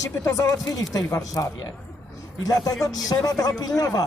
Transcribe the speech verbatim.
by to załatwili w tej Warszawie. I dlatego trzeba tego pilnować.